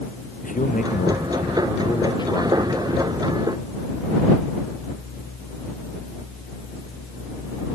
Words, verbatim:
If you make a move, I will let you out.